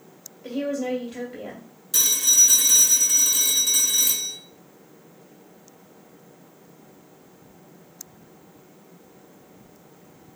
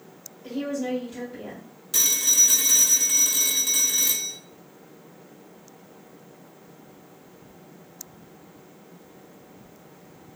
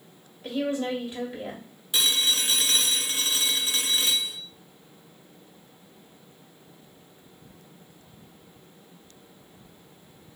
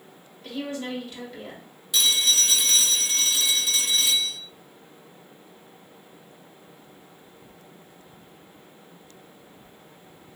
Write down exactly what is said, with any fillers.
But here was no utopia.